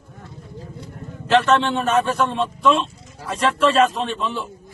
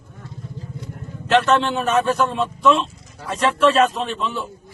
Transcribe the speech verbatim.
Delta మీద ఉన్న ఆఫీసర్లు మొత్తం అశక్తో చేస్తుంది ఈ పనులు.